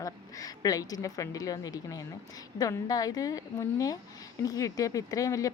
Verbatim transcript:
പ്ലേറ്റിൻ്റെ ഫ്രണ്ടിൽ വന്നിരിക്കണേന്ന്. ഇതുണ്ടാ ഇത് മുന്നേ എനിക്ക് കിട്ടിയപ്പോൾ ഇത്രയും വലിയ